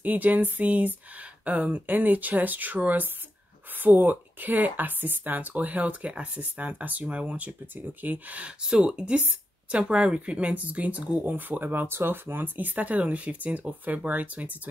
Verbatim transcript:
agencies, um, N H S trusts for care assistance or healthcare assistant, as you might want to put it. Okay, so this temporary recruitment is going to go on for about twelve months. It started on the fifteenth of February twenty